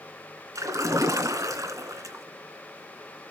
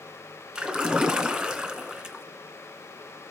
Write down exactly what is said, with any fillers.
(no speech)